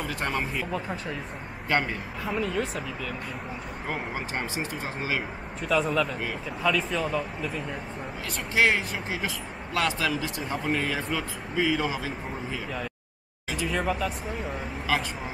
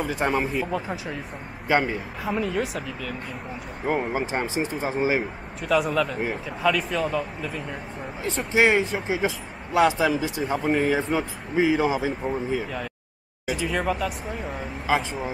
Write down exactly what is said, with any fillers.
Every time I'm here. What country are you from? Gambia. How many years have you been in Guangzhou? Oh, a long time, since two thousand eleven. two thousand eleven? Yeah. Okay. How do you feel about living here? For... It's okay, it's okay. Just last time this thing happened here. If not, we don't have any problem here. Yeah. yeah. Did you hear about that story? Or? Actually.